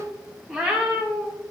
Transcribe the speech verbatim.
(no speech)